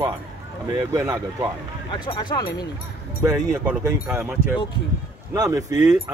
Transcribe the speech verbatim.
I mean, we're not going to try. I try, I try, I mean, but you can't come and check. Okay. Now, me feel.